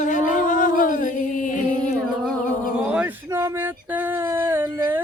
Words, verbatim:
বৈষ্ণবেতে